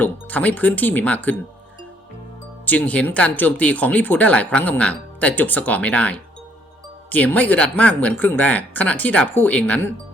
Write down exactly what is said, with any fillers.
ลงทำให้พื้นที่มีมากขึ้นจึงเห็นการโจมตีของลิเวอร์พูลได้หลายครั้งงามๆแต่จบสกอร์ไม่ได้เกมไม่อึดอัดมากเหมือนครึ่งแรกขณะที่ดาบคู่เองนั้น